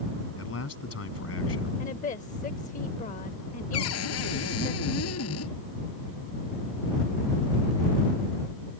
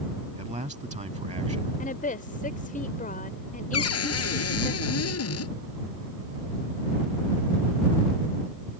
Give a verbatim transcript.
At last the time for action. An abyss six feet broad and eight feet deep.